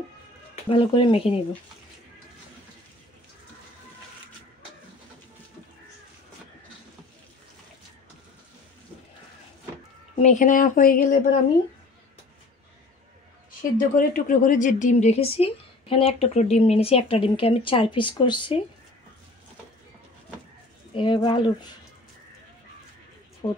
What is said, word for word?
ভালো করে মেখে নিব। মেখে নেওয়া হয়ে গেলে এবার আমি সিদ্ধ করে টুকরো করে যে ডিম রেখেছি, এখানে এক টুকরো ডিম নিয়ে নিয়েছি। একটা ডিমকে আমি চার পিস করছি। এভাবে আলুর ফুট